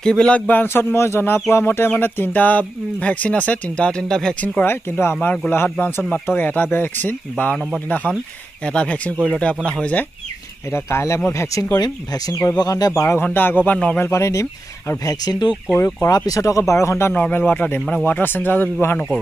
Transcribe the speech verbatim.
কিবিলাক ব্ৰাঞ্চত মই জনা পোৱা মতে মানে তিনিটা ভেকচিন আছে তিনিটা তিনিটা ভেকচিন কৰায় কিন্তু আমাৰ গোলাঘাট ব্ৰাঞ্চত মাত্ৰ এটা ভেকচিন বাৰ নম্বৰ দিনাখন এটা ভেকচিন কৰিলতে আপোনাৰ হৈ যায় এটা কাইলে মই ভেকচিন কৰিম ভেকচিন কৰিবৰ কাৰণে বাৰ ঘণ্টা আগৰ পৰা নৰ্মেল পানী দিম আৰু ভেকচিনটো কৰাৰ পিছত আকৌ বাৰ ঘণ্টা নৰ্মেল ৱাটাৰ দিম মানে ৱাটাৰ চেঞ্জাৰটো ব্যৱহাৰ নকৰোঁ